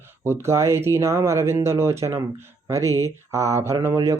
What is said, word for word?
ఉద్గాయతీనాం అరవిందలోచనం. మరి ఆ ఆభరణముల